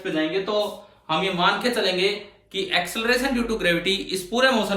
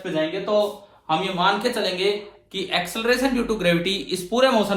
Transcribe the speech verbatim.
पे जाएंगे तो हम ये मान के चलेंगे कि एक्सेलरेशन ड्यू टू ग्रेविटी इस पूरे मोशन